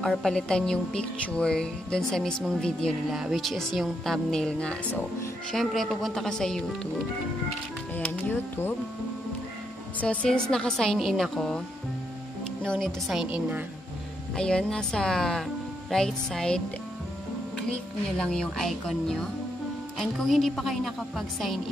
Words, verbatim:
or palitan yung picture dun sa mismong video nila, which is yung thumbnail nga. So, syempre, pupunta ka sa YouTube. Ayan, YouTube. So, since naka-sign in ako, no need to sign in na. Ayun, nasa right side, click nyo lang yung icon nyo. And kung hindi pa kayo nakapag-sign in,